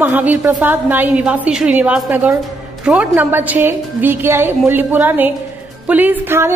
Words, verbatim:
महावीर प्रसाद नाई निवासी श्रीनिवास नगर road number छह वीकेआई मुरलीपुरा ने पुलिस थाने